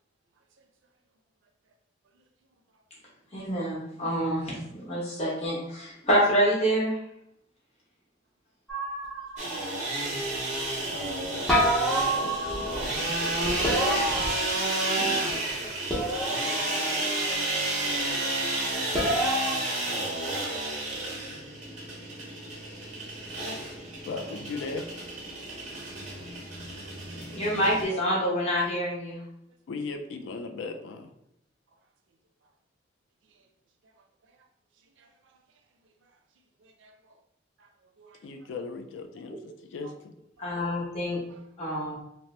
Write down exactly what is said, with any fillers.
Amen. Um, one second. Prophet, are you there? You there? Your mic is on, but we're not hearing you. We hear people in the background. You try to reach out to him, Sister Jessica? I don't think, um,